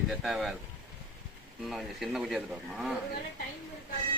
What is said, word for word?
செட்டாகாது. இன்னும் கொஞ்சம் சின்ன குச்சியாக எடுத்துட்டு வரணும்.